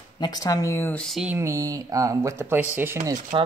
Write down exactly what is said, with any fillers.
Next time you see me um, with the PlayStation is probably